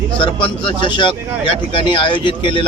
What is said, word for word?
सरपंच चषक या ठिकाणी आयोजित केलेला